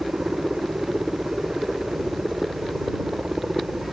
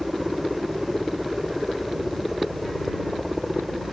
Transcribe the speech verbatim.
(no speech)